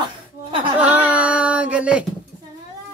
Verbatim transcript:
Ah, galing.